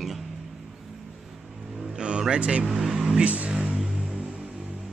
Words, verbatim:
Uh, right side, peace.